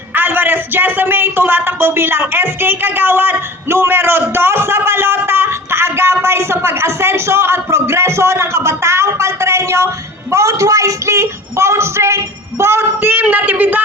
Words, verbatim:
Alvarez Jessamy tumatakbo bilang S K Kagawad, numero dos sa balota, kaagapay sa pag-asenso at progreso ng kabataang Paltreño. Vote wisely, vote straight, vote Team Natividad.